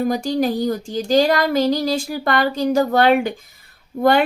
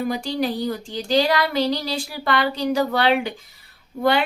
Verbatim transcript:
अनुमति नहीं होती है। There are many national park in the world world